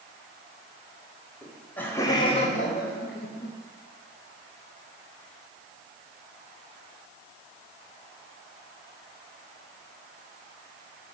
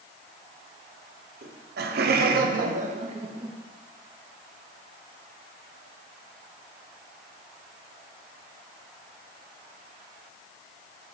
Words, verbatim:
(no speech)